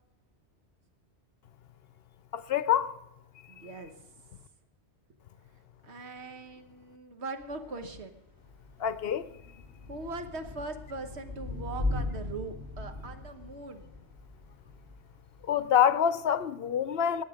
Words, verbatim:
Africa? Yes. And one more question. Okay. Who was the first person to walk on the roof, uh, on the moon? Oh, that was some woman.